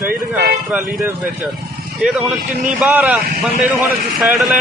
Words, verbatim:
ਚਾਹੀਦੀਆਂ ਟਰਾਲੀ ਦੇ ਵਿੱਚ। ਇਹ ਤਾਂ ਹੁਣ ਕਿੰਨੀ ਬਾਹਰ ਆ, ਬੰਦੇ ਨੂੰ ਹੁਣ ਸਾਈਡ ਲੈ